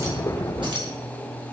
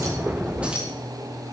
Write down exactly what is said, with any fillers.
(no speech)